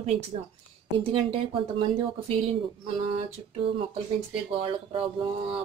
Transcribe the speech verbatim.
పెంచుదాం. ఎందుకంటే కొంతమంది ఒక ఫీలింగ్, మన చుట్టూ మొక్కలు పెంచితే గోళ్ళకు ప్రాబ్లం, ఆ